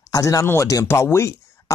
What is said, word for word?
ade na no ode mpa we